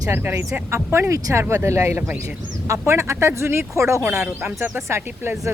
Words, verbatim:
विचार करायचे, आपण विचार बदलायला पाहिजेत. आपण आता जुनी खोडं होणार आहोत. आमचं आता साठी प्लस